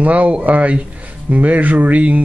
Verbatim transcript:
Now I measuring